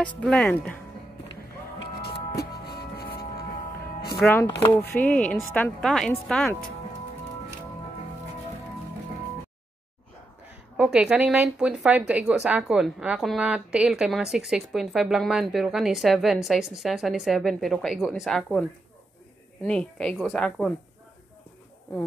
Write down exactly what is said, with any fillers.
Let's blend. Ground coffee, instant ta, instant. Okay, kaning nine point five kaigo sa akon. Akon nga tiil kay mga six, six point five lang man, pero kani seven, size sa ni seven, pero kaigo ni sa akon. Ni, kaigo sa akon.